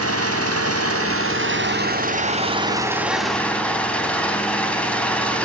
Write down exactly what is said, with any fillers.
(no speech)